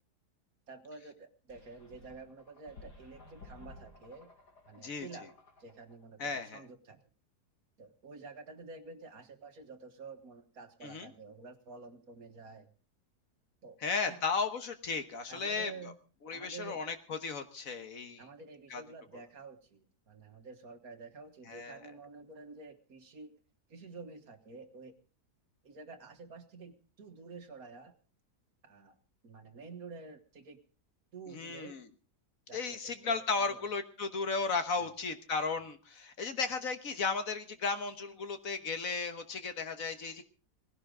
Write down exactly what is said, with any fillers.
তারপরে যে দে দেখেন যে জায়গায় মনে করেন যে একটা ইলেকট্রিক খাম্বা থাকে, মানে জি, জি। পিলার যেখানে মনে করেন হ্যাঁ, যে হ্যাঁ। সংযোগ থাকে। তো ওই জায়গাটাতে দেখবেন যে আশেপাশে যত সব মন হু, গাছপালা হু। থাকে ওগুলার ফলন কমে যায়। তো হ্যাঁ, তা অবশ্য ঠিক। আসলে আমাদের বা আমাদের পরিবেশেরও অনেক ক্ষতি হচ্ছে এই আমাদের এই বিষয়গুলা কাজগুলো করলে। দেখা উচিত। মানে আমাদের সরকারের দেখা উচিত যেখানে হ্যাঁ। মনে করেন যে কৃষি, কৃষি জমি থাকে ওই এই জায়গার আশেপাশ থেকে একটু দূরে সরায়া আ মানে মেইন রোডের থেকে একটু দূরে হুম। এই যাতে ওইগুলো সিগন্যাল টাওয়ার করে। গুলো একটু দূরেও রাখা হ্যাঁ। উচিত। কারণ এই যে দেখা যায় কি যে আমাদের এই যে গ্রাম অঞ্চলগুলোতে গেলে হচ্ছে গিয়ে দেখা যায় যে এই যে